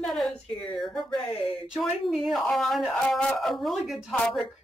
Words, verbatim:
Meadows here, hooray! Join me on a, a really good topic